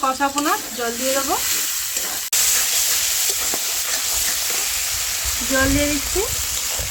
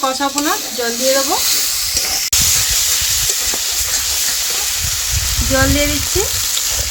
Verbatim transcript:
কষাবো না, জল দিয়ে দেবো। জল দিয়ে দিচ্ছি।